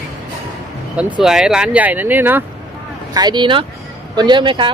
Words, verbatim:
คนสวยร้านใหญ่นั่นนี่เนาะขายดีเนาะคนเยอะไหมครับ